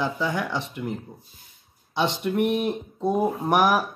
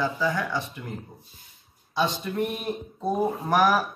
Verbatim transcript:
जाता है अष्टमी को। अष्टमी को माँ